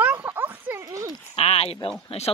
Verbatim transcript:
Morgenochtend niet. Ah, jawel. Hij zal